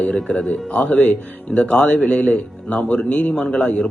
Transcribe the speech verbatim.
இருக்கிறது. ஆகவே இந்த காலை வேளையிலே நாம் ஒரு நீதிமான்களாய் இருப்போம்.